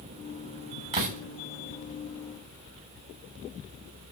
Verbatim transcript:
(no speech)